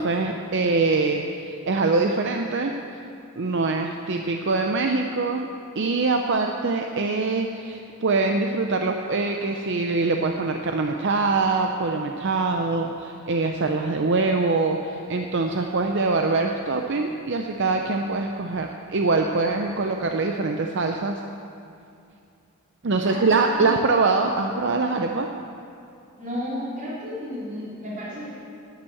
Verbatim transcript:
Eh, es algo diferente, no es típico de México y aparte eh, pueden disfrutarlo, eh, que si le puedes poner carne mechada, pollo mechado, eh, hacerlas de huevo, entonces puedes llevar varios toppings y así cada quien puede escoger. Igual puedes colocarle diferentes salsas. No sé si la, la has probado, ¿has probado las arepas? No, creo que me parece.